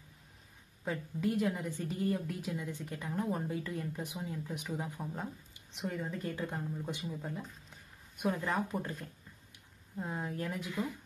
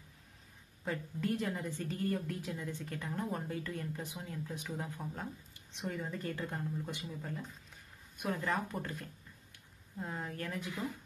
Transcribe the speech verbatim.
But டீஜெனரசி degree of டீஜெனரசி கேட்டாங்கன்னா one by two n plus one n plus two தான் formula. So இது வந்து கேட்டிருக்காங்க நம்மளுக்கு கொஸ்டின் பேப்பரில். ஸோ நான் கிராஃப் போட்டிருக்கேன் எனர்ஜிக்கும்